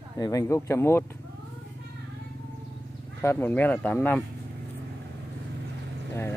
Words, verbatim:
Đây, vành gốc một trăm mốt, cắt một mét là tám mươi lăm.